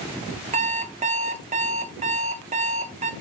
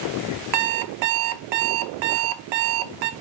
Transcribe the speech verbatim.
(no speech)